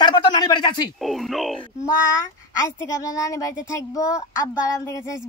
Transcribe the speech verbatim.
তারপর তো নানি বাড়ি যাচ্ছি। মা আজ থেকে আমরা নানি বাড়িতে থাকবো, আব্বা আমাদের কাছে